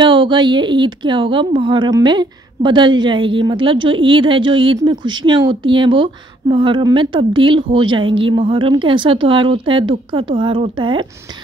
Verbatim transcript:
क्या होगा, ये ईद क्या होगा, मुहर्रम में बदल जाएगी। मतलब जो ईद है, जो ईद में खुशियाँ होती हैं वो मुहर्रम में तब्दील हो जाएंगी। मुहर्रम कैसा त्यौहार होता है, दुख का त्यौहार होता है।